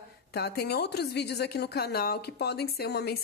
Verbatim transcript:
tá? Tem outros vídeos aqui no canal que podem ser uma mensagem